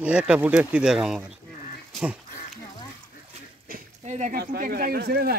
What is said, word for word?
একটা পুটে কি দেখ আমার এই দেখা পুটে কি টাইগার ছেড়ে না